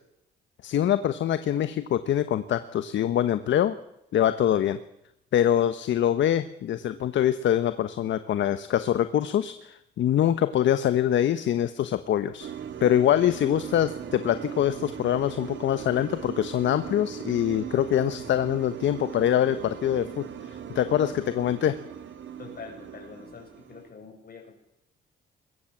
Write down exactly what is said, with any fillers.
Si una persona aquí en México tiene contactos y un buen empleo, le va todo bien. Pero si lo ve desde el punto de vista de una persona con escasos recursos, nunca podría salir de ahí sin estos apoyos. Pero igual, y si gustas, te platico de estos programas un poco más adelante porque son amplios y creo que ya nos está ganando el tiempo para ir a ver el partido de fútbol. ¿Te acuerdas que te comenté? Total, total. Bueno, sabes que creo que voy a